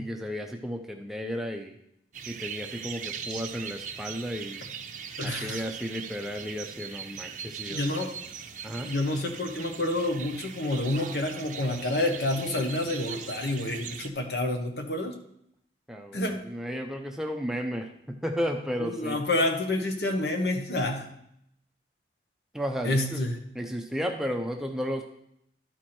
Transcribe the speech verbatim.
y que se veía así como que negra y, y tenía así como que púas en la espalda y así, así literal, y así, no manches. Y yo, yo, no, Ajá. yo no sé por qué me acuerdo mucho como de uno que era como con la cara de Carlos Salinas de Gortari, güey, chupacabras, ¿no te acuerdas? No, yo creo que eso era un meme, pero sí. No, pero antes no existían memes. Ah. O sea, este. existía, pero nosotros no los